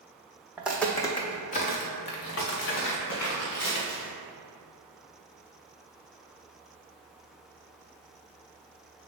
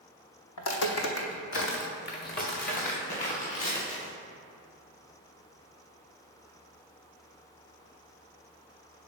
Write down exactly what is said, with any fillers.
(no speech)